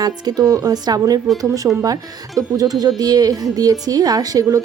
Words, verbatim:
আজকে তো শ্রাবণের প্রথম সোমবার, তো পুজো টুজো দিয়ে দিয়েছি আর সেগুলো